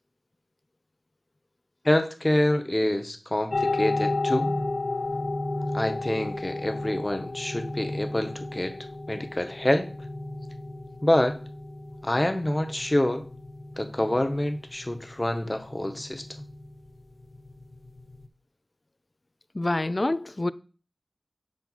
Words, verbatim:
Healthcare is complicated too. I think everyone should be able to get medical help, but I am not sure the government should run the whole system. Why not? Would